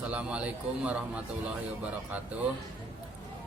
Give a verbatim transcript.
Assalamualaikum warahmatullahi wabarakatuh.